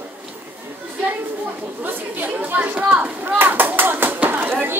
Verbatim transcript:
Прав, прав, вот.